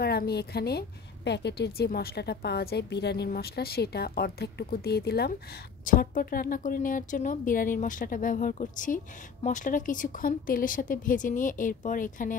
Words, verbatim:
আর আমি এখানে প্যাকেটের যে মশলাটা পাওয়া যায় বিরিয়ানির মশলা সেটা অর্ধেকটুকু দিয়ে দিলাম। ঝটপট রান্না করে নেওয়ার জন্য বিরিয়ানির মশলাটা ব্যবহার করছি। মশলাটা কিছুক্ষণ তেলের সাথে ভেজে নিয়ে এরপর এখানে